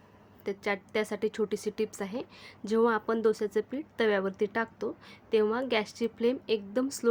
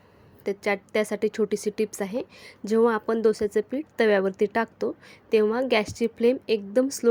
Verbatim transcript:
त्याच्या त्यासाठी छोटीशी टिप्स आहे, जेव्हा आपण डोस्याचं पीठ तव्यावरती टाकतो तेव्हा गॅसची फ्लेम एकदम स्लो